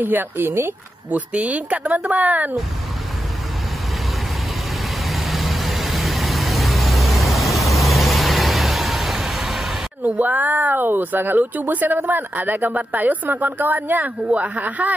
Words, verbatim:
Yang ini bus tingkat teman-teman. Wow, sangat lucu busnya teman-teman. Ada gambar Tayo sama kawan-kawannya. Wah,